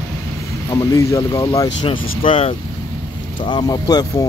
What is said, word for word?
I'm gonna need y'all to go like, share, and subscribe to all my platforms.